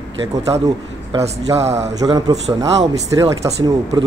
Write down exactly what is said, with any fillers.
que é cotado pra, já jogando profissional, uma estrela que está sendo produzida